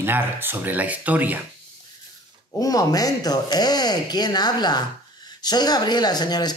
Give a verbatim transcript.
sobre la historia. Un momento, ¿eh? ¿Quién habla? Soy Gabriela, señor